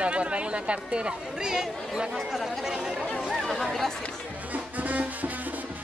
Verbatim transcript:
A guardar una cartera. Ríe. Una cartera. Gracias.